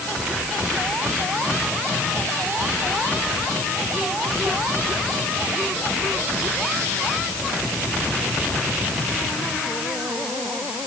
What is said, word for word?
(no speech)